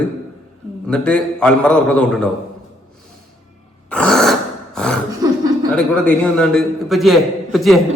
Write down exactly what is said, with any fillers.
എന്നിട്ട് അൽമറ തുറക്കാതെ കൊണ്ടുണ്ടാവും. അവിടെ കൂടെ തെനി വന്നാണ്ട് ഇപ്പച്ചിയെ ഇപ്പച്ചിയെ